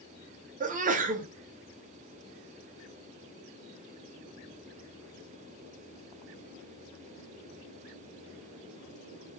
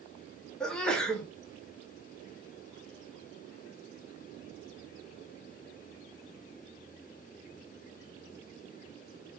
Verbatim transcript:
(no speech)